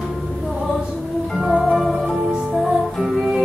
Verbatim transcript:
(no speech)